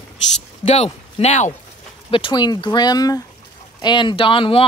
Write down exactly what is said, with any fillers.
Shh, go now. Between Grim and Don Juan.